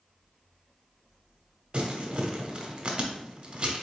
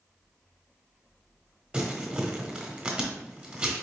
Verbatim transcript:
(no speech)